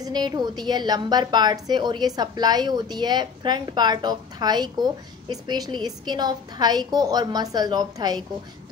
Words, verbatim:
Originate होती है lumbar part से और ये सप्लाई होती है फ्रंट पार्ट ऑफ थाई को, स्पेशली स्किन ऑफ थाई को और मसल ऑफ थाई को।